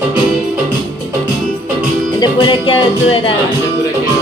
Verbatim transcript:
എന്റെ പുരക്കകത്ത് വരാം.